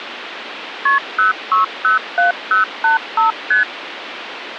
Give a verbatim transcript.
(no speech)